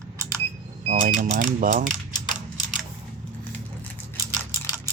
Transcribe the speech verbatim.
Okay naman, bank.